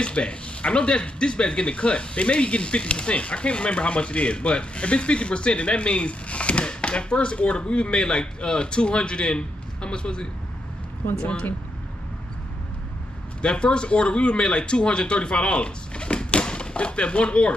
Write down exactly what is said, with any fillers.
this bag. I know that this bag's getting a cut. They may be getting fifty percent. I can't remember how much it is, but if it's fifty percent, then that means that, that first order we made like uh, two hundred and how much was it? one seventeen. That first order we would have made like two hundred thirty-five dollars. Just that one order.